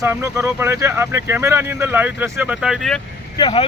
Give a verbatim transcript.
સામનો કરવો પડે છે. આપણે કેમેરાની અંદર લાઈવ દ્રશ્ય બતાવી દઈએ કે હાલ